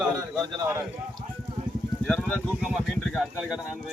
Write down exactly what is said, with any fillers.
மீன் இருக்கு அடுத்த